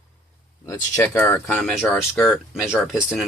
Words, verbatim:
Let's check our, kind of measure our skirt, measure our piston